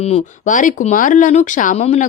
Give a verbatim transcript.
వారి కుమారులను క్షామమున